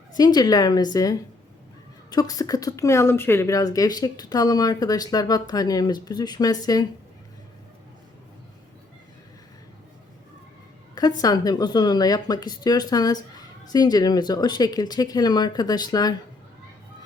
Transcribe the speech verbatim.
Zincirlerimizi çok sıkı tutmayalım. Şöyle biraz gevşek tutalım arkadaşlar. Battaniyemiz büzüşmesin. Kaç santim uzunluğunda yapmak istiyorsanız zincirimizi o şekil çekelim arkadaşlar.